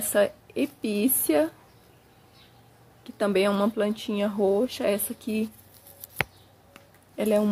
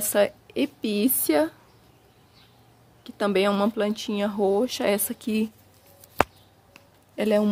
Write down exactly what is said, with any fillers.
Essa epícia, que também é uma plantinha roxa. Essa aqui, ela é uma